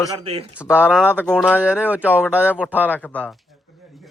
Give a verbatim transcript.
ਸਤਾਰਾਂ ਵਾਲਾ ਤਕੋਣਾ ਜਿਹਨੇ ਉਹ ਚੌਕਟਾ ਜਿਹਾ ਪੁੱਠਾ ਰੱਖਤਾ।